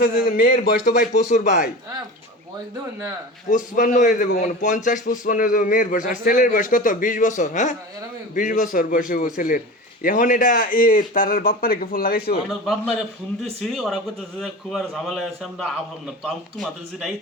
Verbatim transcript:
মেয়ের বয়স তো ভাই প্রচুর ভাই, পঁচপান্ন হয়ে যাবে, পঞ্চাশ পঁচপান্ন হয়ে যাবে মেয়ের বয়স। আর ছেলের বয়স কত? বিশ বছর। হ্যাঁ বিশ বছর বয়স হইব ছেলের। এখন এটা এ তার বাপ্পারে কে ফোন লাগাইছো? বাপ্পারে ফোন দিছি, ওরা কইতেছে খুব আর ঝামেলা আছে, আমরা আভাব না তো তোমাদের যেটাই